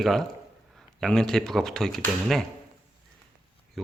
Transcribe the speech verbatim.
여기가 양면 테이프가 붙어 있기 때문에